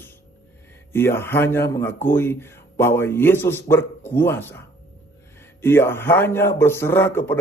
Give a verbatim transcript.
Ia hanya mengakui bahwa Yesus berkuasa. Ia hanya berserah kepada